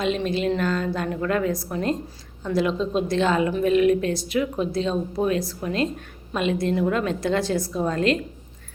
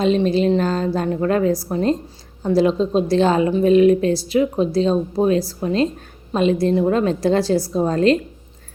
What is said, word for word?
మళ్ళీ మిగిలిన దాన్ని కూడా వేసుకొని అందులోకి కొద్దిగా అల్లం వెల్లుల్లి పేస్ట్, కొద్దిగా ఉప్పు వేసుకొని మళ్ళీ దీన్ని కూడా మెత్తగా చేసుకోవాలి.